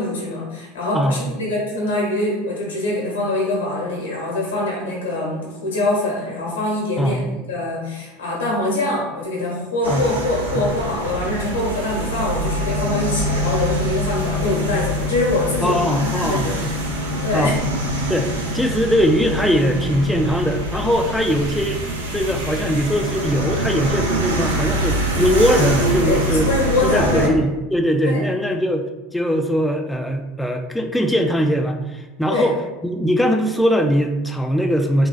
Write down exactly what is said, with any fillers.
进去嘛，然后把剩啊，那个吞拿鱼，我就直接给它放到一个碗里，然后再放点儿那个胡椒粉，然后放一点点啊，那个啊蛋黄酱，我就给它和和和和和好了，完事儿之后和大米饭我就直接放到一起，然后揉成一个饭团儿就不带走，这是我自己的哦哦对。啊，对，其实这个鱼它也挺健康的，然后它有些这个好像你说的是油，它有些是那个好像是有窝的，就说对，是是是多的，对在河里面，对对对，那对，那就就说呃呃更更健康一些吧。然后对。你你刚才不是说了，你炒那个什么？